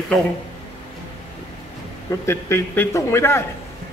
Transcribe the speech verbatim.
ตรงรถติดติดติดตรงไม่ได้